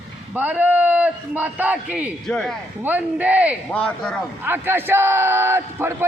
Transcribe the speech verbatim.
भारत माता की जय, वंदे मातरम. आकाशात फडफड